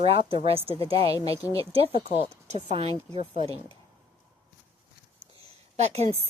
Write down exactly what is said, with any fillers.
throughout the rest of the day, making it difficult to find your footing. But consider